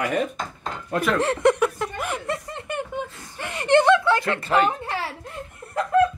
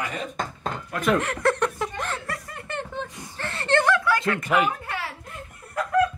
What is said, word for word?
My head? Watch out. You look like Too a tight. Cone head.